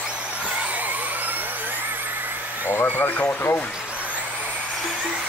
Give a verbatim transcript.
On reprend le contrôle.